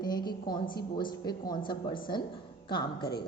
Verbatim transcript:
हैं कि कौन सी पोस्ट पे कौन सा पर्सन काम करेगा।